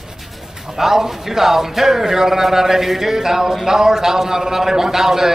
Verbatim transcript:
A thousand, two thousand, two, two thousand dollars, thousand, one thousand.